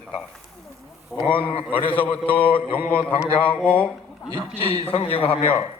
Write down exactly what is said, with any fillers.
공은 어려서부터 용모 당장하고 입지 성경하며